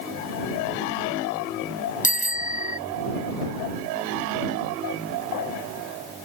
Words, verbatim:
(no speech)